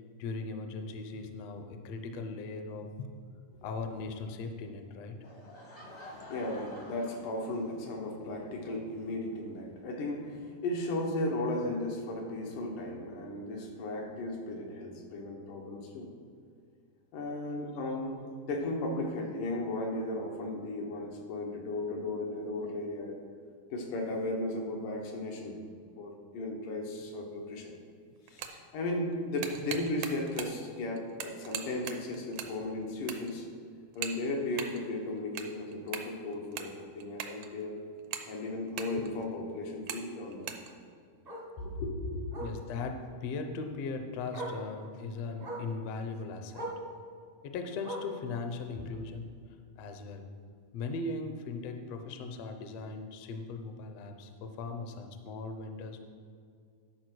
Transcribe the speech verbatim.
during emergencies is now a critical layer of our national safety net, right? Yeah, that's a powerful example of practical immediate impact. I think it shows their role as it is for a peaceful time, and this proactive spirit helps prevent problems too. And um, taking public health, young volunteers are often the ones going to door to door in the rural area to spread awareness about vaccination or even rights or nutrition. I mean, the, they bridge the trust gap that sometimes exists with formal institutions. I mean, their peer-to-peer communication is a important tool for helping and healthier and even more informed population feel on them. Yes, that peer to peer trust uh, is an invaluable asset. It extends to financial inclusion as well. Many young fintech professionals are designed simple mobile apps for farmers and small vendors